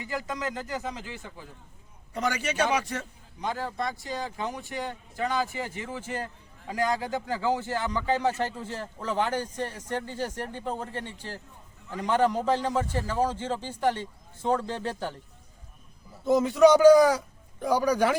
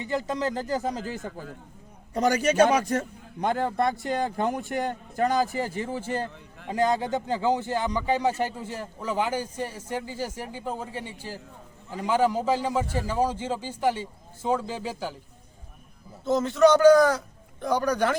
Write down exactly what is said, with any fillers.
Result તમે નજર સામે જોઈ શકો છો. તમારે ક્યાં ક્યાં પાક છે? મારે પાક છે ઘઉં છે, ચણા છે, જીરું છે અને આ ગદપના ઘઉં છે. આ મકાઈમાં છાંટ્યું છે. ઓલા વાડે છે શેરડી છે, શેરડી પર ઓર્ગેનિક છે. અને મારા મોબાઈલ નંબર છે નવ્વાણું જીરો પિસ્તાલીસ સોળ બે બેતાલીસ. તો મિત્રો આપણે આપણે જાણી